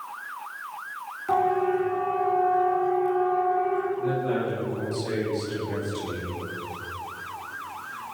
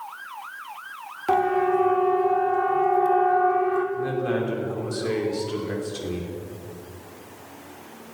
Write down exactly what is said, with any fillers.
Midland, Mercedes,